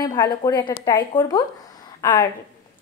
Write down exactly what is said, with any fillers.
ভালো করে একটা ট্রাই করব। আর